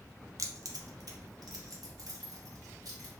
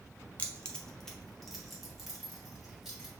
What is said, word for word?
(no speech)